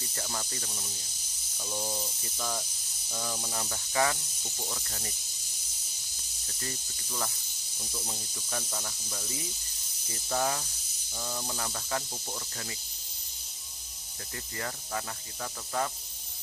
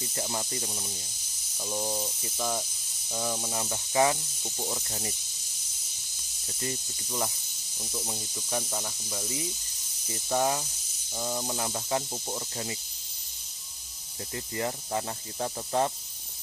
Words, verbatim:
tidak mati teman-teman ya. Kalau kita e, menambahkan pupuk organik. Jadi begitulah untuk menghidupkan tanah kembali, kita e, menambahkan pupuk organik. Jadi biar tanah kita tetap